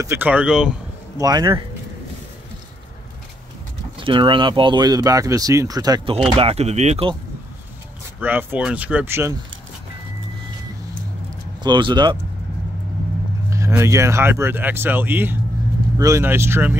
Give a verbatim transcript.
The cargo liner. It's going to run up all the way to the back of the seat and protect the whole back of the vehicle. RAV four inscription. Close it up. And again, hybrid X L E. Really nice trim here.